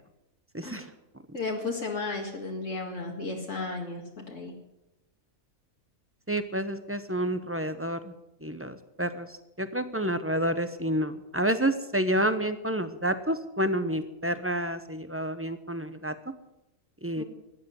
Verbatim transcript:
Sí, sí. Le puse mal, yo tendría unos diez años por ahí. Sí, pues es que es un roedor y los perros, yo creo con los roedores sí no. A veces se llevan bien con los gatos. Bueno, mi perra se llevaba bien con el gato y Mm.